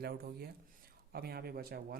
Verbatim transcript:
Out हो गया। अब यहाँ पे बचा वन